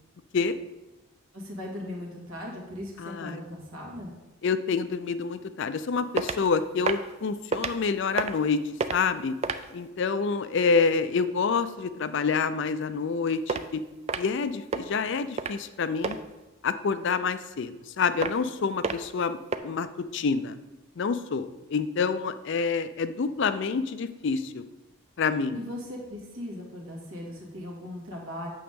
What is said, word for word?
O quê? Você vai dormir muito tarde, é por isso que você Ah, acorda cansada? eu tenho dormido muito tarde. Eu sou uma pessoa que eu funciono melhor à noite, sabe. Então, eh, eu gosto de trabalhar mais à noite e é dif já é difícil para mim acordar mais cedo, sabe. Eu não sou uma pessoa matutina, não sou. Então é é duplamente difícil para E mim. você precisa acordar cedo? Você tem algum trabalho